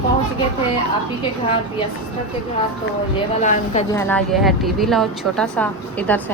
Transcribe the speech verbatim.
पहुंच गए थे आप ही के घर, पिया सिस्टर के घर। तो ये वाला इनका जो है ना ये है टीवी लाउंज छोटा सा, इधर से